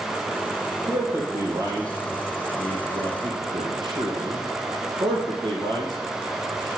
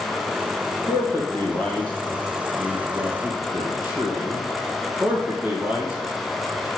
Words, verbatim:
perfectly right, and uh, perfectly right,